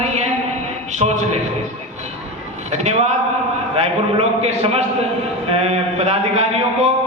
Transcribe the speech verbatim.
नहीं है, सोच ले। धन्यवाद रायपुर ब्लॉक के समस्त पदाधिकारियों को।